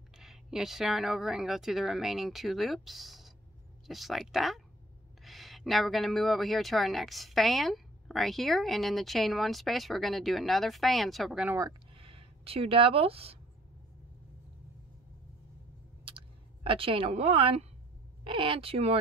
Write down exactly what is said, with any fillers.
You just yarn over and go through the remaining two loops, just like that. Now we're going to move over here to our next fan right here, and in the chain one space we're going to do another fan. So we're going to work two doubles, a chain of one, and two more